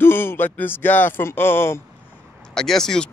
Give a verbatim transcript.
dude, like this guy from, um, I guess he was